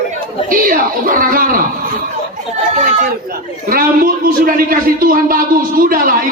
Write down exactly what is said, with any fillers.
Iya, kok gara-gara rambutmu sudah dikasih Tuhan bagus, udahlah.